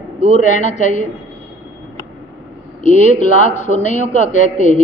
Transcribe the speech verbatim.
दूर रहना चाहिए। एक लाख सोनियों का कहते हैं